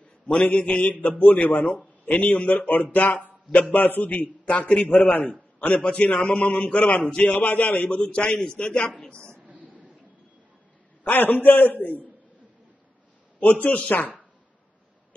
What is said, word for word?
મને કે એક ડબ્બો લેવાનો, એની અંદર અડધા ડબ્બા સુધી કાંકરી ભરવાની અને પછી આમ આમ કરવાનું, જે અવાજ આવે એ બધું ચાઇનીઝ ને જાપાનીઝ, કાંઈ સમજાય જ નહીં. ઓછો શાક